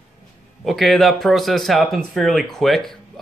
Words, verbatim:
Okay, that process happens fairly quick.